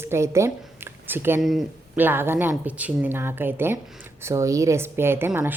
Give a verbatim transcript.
Taste అయితే chicken లాగానే అనిపించింది నాకైతే. సో ఈ రెసిపీ అయితే మన